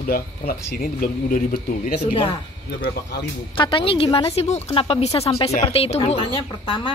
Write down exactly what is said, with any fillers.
Udah pernah kesini, belum udah dibetulin atau gimana? Udah berapa kali Bu? Katanya gimana sih Bu? Kenapa bisa sampai ya, seperti itu Bu? Katanya pertama